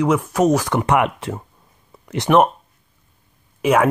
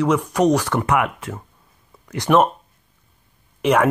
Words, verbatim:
we were forced compelled to. It's not يعني